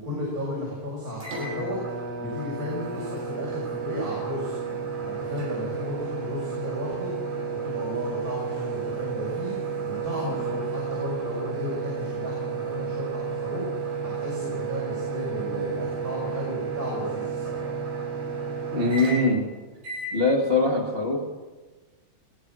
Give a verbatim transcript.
كل الدوري اللي هتحافظ على الفريق دوت بتيجي فاهم تكسب في الاخر في البيع على الرز. انت فاهم لما تيجي تاكل الرز كده برضه بتبقى والله طعم حلو انت فاهم ده فيه وطعم الخروف حتى برضه لو هي كانت اللحمه انت فاهم شويه على الخروف هتحس ان ده مستلم الاكل طعم حلو وبتاع ولذيذ. امم لا بصراحة الخروف